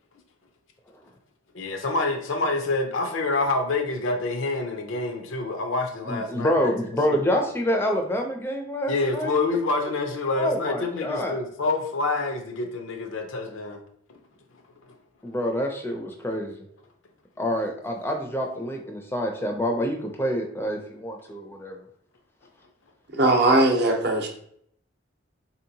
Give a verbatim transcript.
Yeah, somebody somebody said, I figured out how Vegas got their hand in the game, too. I watched it last night. Bro, bro, did y'all see that Alabama game last yeah, night? Yeah, we was watching that shit last oh night. Them niggas took four flags to get them niggas that touchdown. Bro, that shit was crazy. All right, I, I just dropped the link in the side chat, but you can play it uh, if you want to or whatever. No, I ain't yet finished.